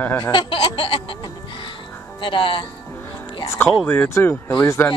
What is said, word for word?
But uh, yeah. It's cold here too. At least that.